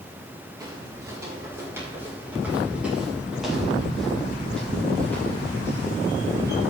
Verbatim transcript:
(no speech)